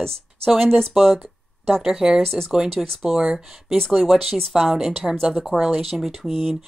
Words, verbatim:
So in this book, Doctor Harris is going to explore basically what she's found in terms of the correlation between